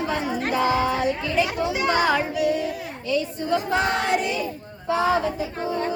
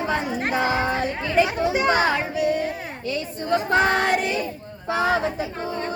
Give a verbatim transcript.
வந்தால் கிடைக்கும் வாழ்வு. இயேசுவை பாரு, பாவத்தை